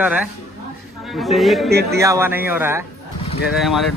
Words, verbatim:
है, उसे एक टेक दिया हुआ नहीं हो रहा है। ये रहे हमारे